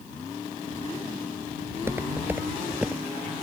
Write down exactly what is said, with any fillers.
(no speech)